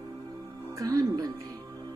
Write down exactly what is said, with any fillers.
कान बंद है।